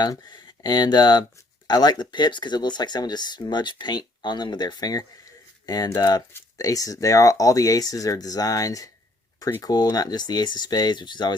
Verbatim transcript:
And uh, I like the pips because it looks like someone just smudged paint on them with their finger. And uh, the aces, they are all the aces are designed pretty cool, not just the ace of spades, which is always